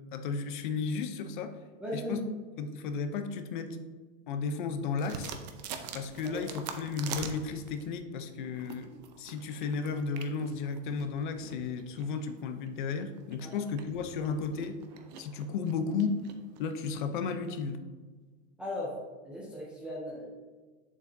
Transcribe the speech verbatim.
Attends, je, je finis juste sur ça. Et je pense qu'il ne faudrait pas que tu te mettes en défense dans l'axe. Parce que là, il faut quand même une bonne maîtrise technique. Parce que si tu fais une erreur de relance directement dans l'axe, souvent tu prends le but derrière. Donc je pense que tu vois sur un côté, si tu cours beaucoup, là tu seras pas mal utile. Alors, je sélectionne